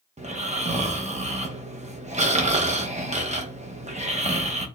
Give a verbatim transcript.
(no speech)